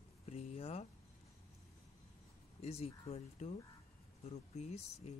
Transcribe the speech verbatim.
Priya is equal to rupees